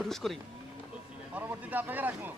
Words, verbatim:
ঢুস করি পরবর্তীতে আপনাকে রাখবো।